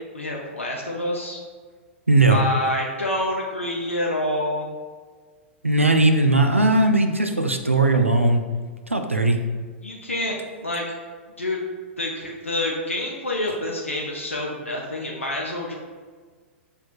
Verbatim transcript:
We have Last of Us. No, I don't agree at all. not even my. I mean, just for the story alone, top thirty. You can't like, dude. The the gameplay of this game is so nothing. It might as well